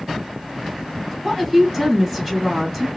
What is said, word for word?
What have you done, Mister Gerard, to